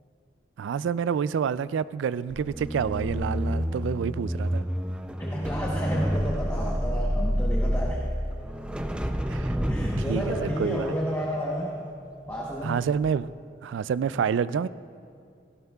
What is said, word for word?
हाँ सर, मेरा वही सवाल था कि आपकी गर्दन के पीछे क्या हुआ ये लाल लाल, तो मैं वही पूछ रहा था। क्लास है मेरे को तो पता तो हम तो नहीं बता रहे। चलो ठीक है फिर सर, ठीक कोई है, हो बात। गया तुम्हारा वाला पास है हाँ ना। सर मैं हाँ सर मैं फाइल रख जाऊँ।